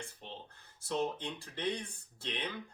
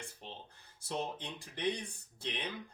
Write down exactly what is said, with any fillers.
for. So in today's game,